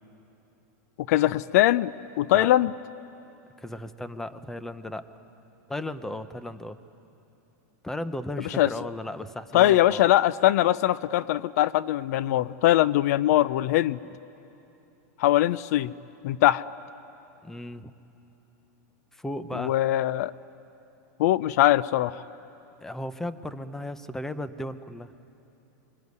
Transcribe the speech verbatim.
وكازاخستان لا. وتايلاند. كازاخستان لا، تايلاند لا. تايلاند اه تايلاند اه تايلاند والله يا مش باشا فاكر اه س... ولا لا، بس طيب يا هحسبها لك باشا، اه. لا استنى بس، انا افتكرت، انا كنت عارف حد من ميانمار. تايلاند وميانمار والهند حوالين الصين من تحت. امم فوق بقى. وفوق مش عارف صراحة. هو في اكبر منها يا اسطى، ده جايبه الدول كلها.